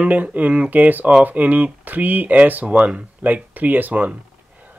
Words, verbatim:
in case of any three S one, like three S one.